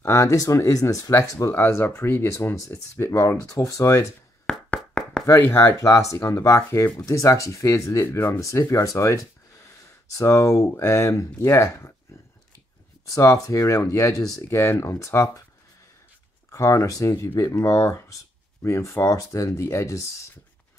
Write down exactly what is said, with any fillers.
And this one isn't as flexible as our previous ones. It's a bit more on the tough side. Very hard plastic on the back here, but this actually feels a little bit on the slippier side. So um, yeah, soft here around the edges. Again on top, corner seems to be a bit more reinforced than the edges.